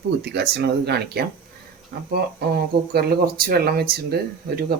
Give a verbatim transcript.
പൂത്തി കാച്ചണത് കാണിക്കാം. അപ്പോൾ കുക്കറിൽ കുറച്ച് വെള്ളം വെച്ചിട്ടുണ്ട്. ഒരു കപ്പ്